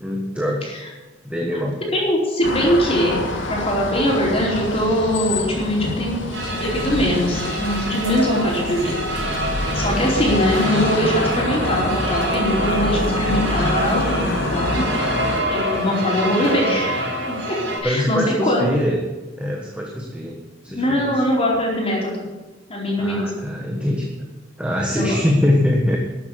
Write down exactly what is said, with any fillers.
Hum, droga. Bem limão. Se bem, se bem que, pra falar bem a verdade, eu tô, ultimamente eu tenho bebido menos. Eu tenho menos vontade de beber. Só que assim, né? Não vou deixar de experimentar. Tá? Eu não vou deixar de experimentar. Eu não falo, eu vou beber. Mas você não pode cuspir. É, você pode cuspir. Você não, eu não gosto desse método. A mim não me gusta. Ah, entendi. Ah, sim.